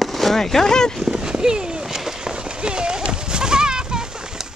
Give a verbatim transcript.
All right, go ahead.